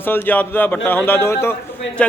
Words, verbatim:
ਅਸਲ ਜਾਤ ਦਾ ਵੱਟਾ ਹੁੰਦਾ ਦੋਸਤੋ।